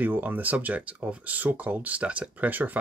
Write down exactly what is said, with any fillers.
video on the subject of so-called static pressure fans.